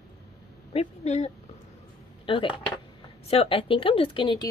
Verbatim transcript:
ripping it. Okay, so I think I'm just gonna do